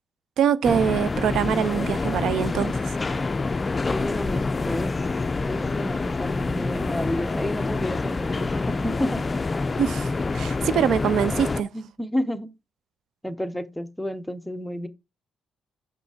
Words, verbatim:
Tengo que programar algún viaje para ahí entonces. Sí, bueno, es, es una cosa muy maravillosa y una hamburguesa. Sí, pero me convenciste. Perfecto, estuvo entonces muy bien.